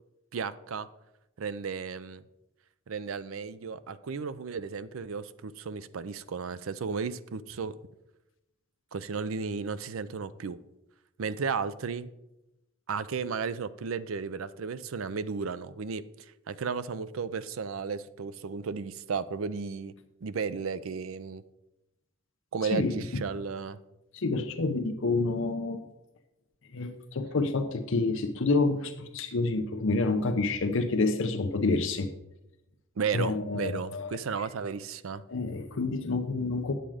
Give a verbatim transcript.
pH rende, rende al meglio. Alcuni profumi, ad esempio, che io spruzzo mi spariscono, nel senso come li spruzzo così non, li, non si sentono più, mentre altri, anche magari sono più leggeri per altre persone, a me durano, quindi anche una cosa molto personale sotto questo punto di vista, proprio di, di pelle, che mh, come Sì, reagisce al... sì, perciò vi dico uno. eh, Purtroppo il fatto è che se tu te lo spruzzi così in profumeria non capisci, anche perché i tester sono un po' diversi. Vero, Eh, vero, questa è una cosa verissima. eh, quindi tu non, non co-